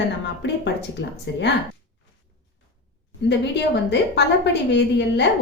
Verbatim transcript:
நம்ம அப்படியே படிச்சுக்கலாம். சரியா? இந்த வீடியோ வந்து பலபடி வேதியியல்ல